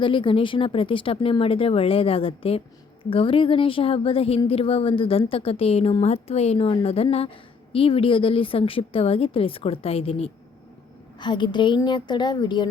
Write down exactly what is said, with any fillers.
ದಲ್ಲಿ ಗಣೇಶನ ಪ್ರತಿಷ್ಠಾಪನೆ ಮಾಡಿದರೆ ಒಳ್ಳೆಯದಾಗತ್ತೆ. ಗೌರಿ ಗಣೇಶ ಹಬ್ಬದ ಹಿಂದಿರುವ ಒಂದು ದಂತಕಥೆ ಏನು, ಮಹತ್ವ ಏನು ಅನ್ನೋದನ್ನು ಈ ವಿಡಿಯೋದಲ್ಲಿ ಸಂಕ್ಷಿಪ್ತವಾಗಿ ತಿಳಿಸ್ಕೊಡ್ತಾ ಇದ್ದೀನಿ. ಹಾಗಿದ್ರೆ ಇನ್ಯಾಕೆ ತಡ, ವಿಡಿಯೋ